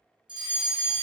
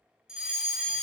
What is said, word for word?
(no speech)